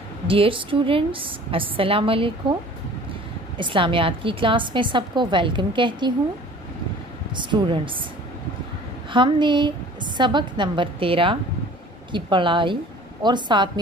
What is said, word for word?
Dear students, अस्सलाम वालेकुम। इस्लामियात की क्लास में सबको वेलकम कहती हूँ। स्टूडेंट्स, हमने सबक नंबर तेरह की पढ़ाई और साथ में